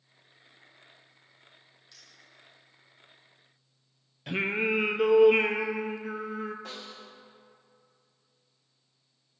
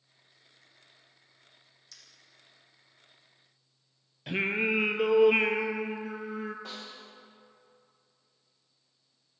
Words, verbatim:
(no speech)